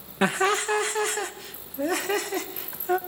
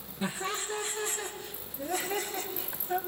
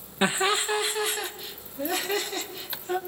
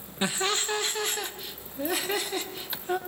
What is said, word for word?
(no speech)